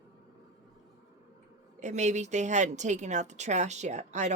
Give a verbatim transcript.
And maybe they hadn't taken out the trash yet. I don't